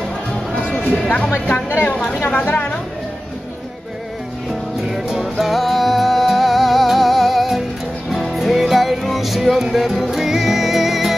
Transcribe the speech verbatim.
Está como el cangrejo, camina para atrás, ¿no? Recordar y la ilusión de tu vida.